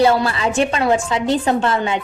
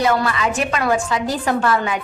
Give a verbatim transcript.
જિલ્લાઓમાં આજે પણ વરસાદની સંભાવના છે।